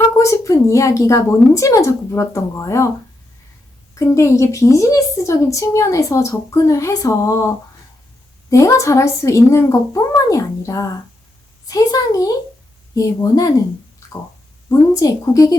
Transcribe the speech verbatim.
하고 싶은 이야기가 뭔지만 자꾸 물었던 거예요. 근데 이게 비즈니스적인 측면에서 접근을 해서 내가 잘할 수 있는 것뿐만이 아니라 세상이 얘 원하는 거, 문제, 고객의